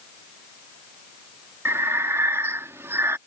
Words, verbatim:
(no speech)